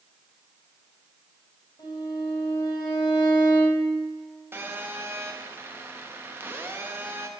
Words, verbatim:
(no speech)